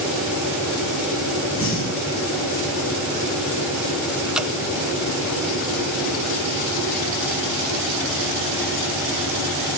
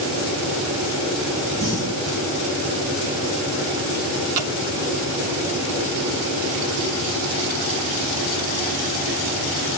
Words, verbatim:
(no speech)